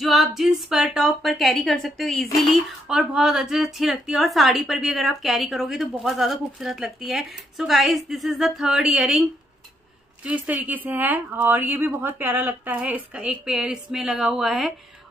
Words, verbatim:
जो आप जींस पर टॉप पर कैरी कर सकते हो इजीली और बहुत अच्छी अच्छी लगती है। और साड़ी पर भी अगर आप कैरी करोगे तो बहुत ज्यादा खूबसूरत लगती है। So guys this is the third earring जो इस तरीके से है और ये भी बहुत प्यारा लगता है। इसका एक पेयर इसमें लगा हुआ है